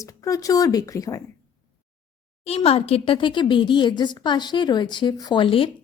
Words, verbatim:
প্রচুর বিক্রি হয়। এই মার্কেটটা থেকে বেরিয়ে জাস্ট পাশে রয়েছে ফলের